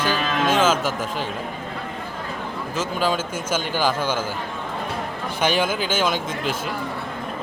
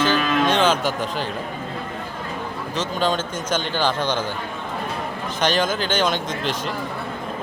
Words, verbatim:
নেওয়ার দাঁত দশা এগুলো দুধ মোটামুটি তিন চার লিটার আশা করা যায়। শাহিওয়ালের এটাই অনেক দুধ বেশি।